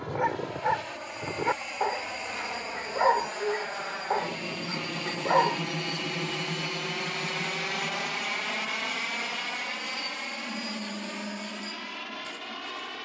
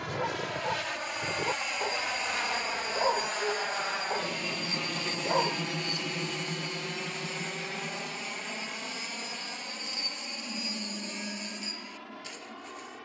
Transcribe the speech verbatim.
(no speech)